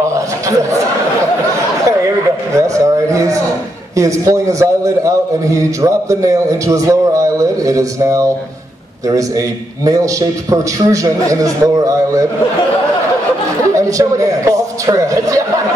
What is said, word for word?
Here we go. Yes, all right. He's he is pulling his eyelid out, and he dropped the nail into his lower eyelid. It is now there is a nail-shaped protrusion in his lower eyelid. I'm Jim Nance. Golf turret.